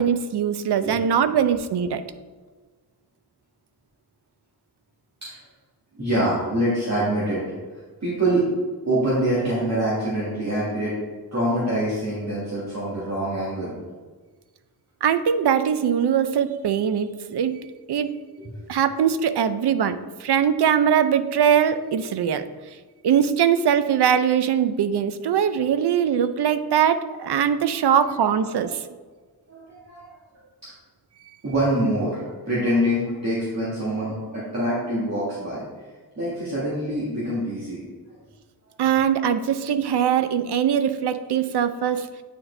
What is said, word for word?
when it's useless and not when it's needed. Yeah, let's admit it. People open their camera accidentally and get traumatized seeing themselves from the wrong angle. I think that is universal pain. It's it it happens to everyone. Front camera betrayal is real. Instant self-evaluation begins. Do I really look like that? And the shock haunts us. One more, pretending to text when someone attractive walks by. Like we suddenly become busy. And adjusting hair in any reflective surface.